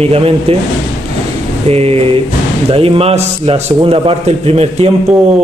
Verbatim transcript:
Eh, de ahí más la segunda parte del primer tiempo